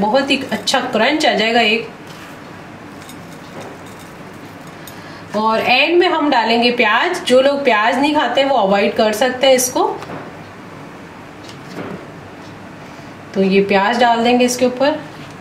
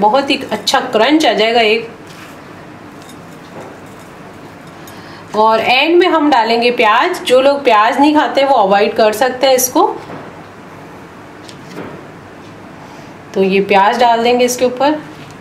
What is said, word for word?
बहुत ही अच्छा क्रंच आ जाएगा एक। और एंड में हम डालेंगे प्याज। जो लोग प्याज नहीं खाते वो अवॉइड कर सकते हैं इसको। तो ये प्याज डाल देंगे इसके ऊपर।